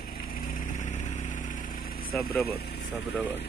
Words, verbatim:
Sabrawal, Sabrawal.